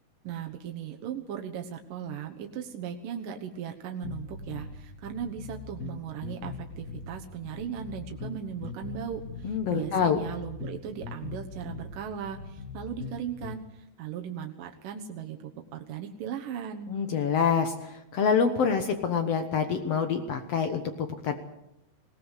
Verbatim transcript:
Nah, begini, lumpur di dasar kolam itu sebaiknya nggak dibiarkan menumpuk ya, karena bisa tuh mengurangi efektivitas penyaringan dan juga menimbulkan bau. Hmm, baru tahu. Biasanya lumpur itu diambil secara berkala, lalu dikeringkan, lalu dimanfaatkan sebagai pupuk organik di lahan. Hmm, jelas. Kalau lumpur hasil pengambilan tadi mau dipakai untuk pupuk